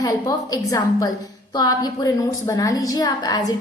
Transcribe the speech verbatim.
Help of example. तो आप ये पूरे नोट्स बना लीजिए, आप एज इट